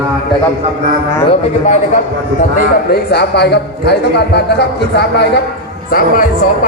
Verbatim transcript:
นะครับเดี๋ยวมีกี่ใบเลยครับทางนี้ครับเหลืออีกสามใบครับใครต้องการบัตรนะครับอีกสามใบครับสามใบสองใบ